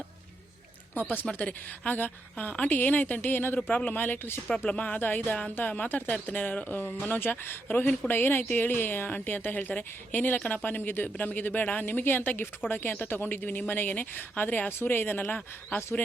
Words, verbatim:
ವಾಪಸ್ ಮಾಡ್ತಾರೆ. ಆಗ ಆಂಟಿ ಏನಾಯ್ತಂಟಿ, ಏನಾದರೂ ಪ್ರಾಬ್ಲಮಾ, ಎಲೆಕ್ಟ್ರಿಸಿಟಿ ಪ್ರಾಬ್ಲಮಾ, ಅದ ಇದಾ ಅಂತ ಮಾತಾಡ್ತಾ ಇರ್ತಾನೆ ಮನೋಜ. ರೋಹಿಣಿ ಕೂಡ ಏನಾಯಿತು ಹೇಳಿ ಆಂಟಿ ಅಂತ ಹೇಳ್ತಾರೆ. ಏನಿಲ್ಲ ಕಣಪ್ಪ, ನಿಮಗಿದು ನಮಗಿದು ಬೇಡ, ನಿಮಗೆ ಅಂತ ಗಿಫ್ಟ್ ಕೊಡೋಕ್ಕೆ ಅಂತ ತೊಗೊಂಡಿದ್ವಿ ನಿಮ್ಮ ಮನೆಗೇ. ಆದರೆ ಆ ಸೂರ್ಯ ಇದ್ದಾನಲ್ಲ, ಆ ಸೂರ್ಯ